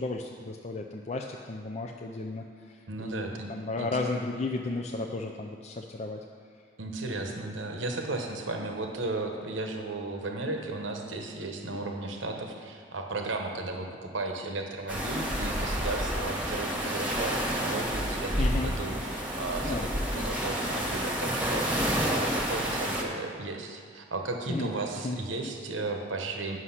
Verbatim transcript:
удовольствие предоставляет там пластик, там бумажки отдельно, Ну да, это там разные ин- другие виды мусора тоже там вот сортировать. интересно, да. Я согласен с вами. Вот э, я живу в Америке, у нас здесь есть на уровне штатов а, программа, когда вы покупаете электромобиль, и государство вам взаимно возвращает налоги в следующем Мгм. году. А, Ну, соответственно, уже компания есть. А какие-то у вас мгм. есть э, поощрения?